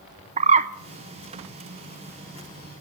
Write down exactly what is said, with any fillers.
(no speech)